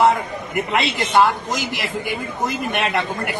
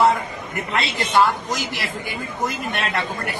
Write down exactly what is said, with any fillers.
और रिप्लाई के साथ कोई भी एफिडेविट, कोई भी नया डॉक्यूमेंट